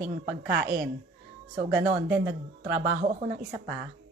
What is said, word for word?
ting pagkain. So, ganon. Then, nagtrabaho ako ng isa pa.